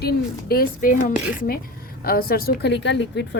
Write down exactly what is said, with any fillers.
fifteen days पे हम इसमें सरसों खली का लिक्विड